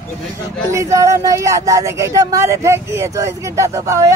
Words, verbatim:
Police वाला नहीं आता, मारे फेंकी है चौबीस घंटा तो पाओ।